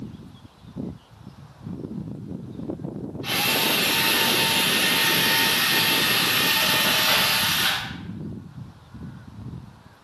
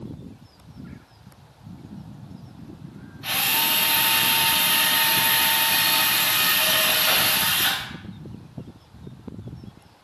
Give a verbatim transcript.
(no speech)